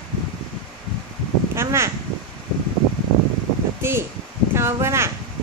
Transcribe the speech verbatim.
Kan nak? Berarti, kau apa nak?